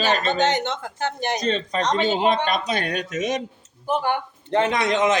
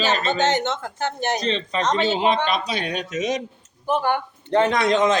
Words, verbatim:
จำบ่ได้เนาะขันซ้ำใหญ่ชื่อพากิโลฮอดกลับมาให้เถินพวกเขายายนั่งยังอะไร